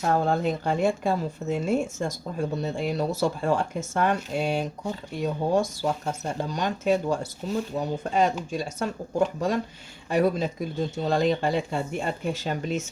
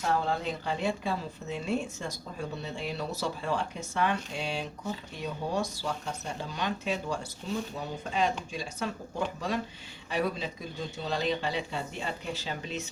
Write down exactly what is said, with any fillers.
walaalahay qaaliyaadka muufadeeni sidaas quruxda badneed ayay noogu soo baxday oo arkaysaan een kor iyo hoos waa kaasa dhamaanteed waa isku mid waa muufa aad u jilicsan oo qurux badan ay hob inaad kala doontiin walaalahay qaaliyaadka hadii aad ka heshaan please